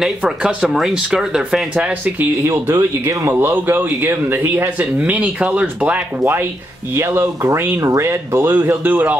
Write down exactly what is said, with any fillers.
Nate, for a custom ring skirt, they're fantastic. He, he'll do it. You give him a logo. You give him the, he has it in many colors, black, white, yellow, green, red, blue. He'll do it all.